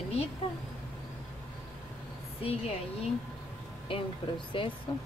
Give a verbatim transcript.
Sigue ahí en proceso.